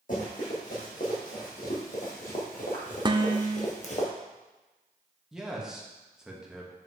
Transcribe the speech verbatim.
Yes, said Tip.